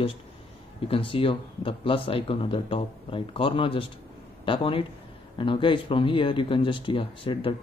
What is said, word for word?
just you can see uh, the plus icon at the top right corner. Just tap on it, and now guys from here you can just yeah set the